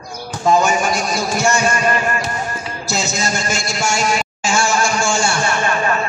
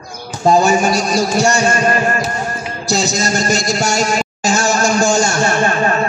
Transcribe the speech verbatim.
Bawal manitlog yan. Jersey number twenty-five. Hawak ng bola.